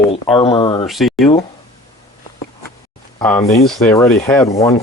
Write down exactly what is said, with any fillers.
armor seal on these. They already had one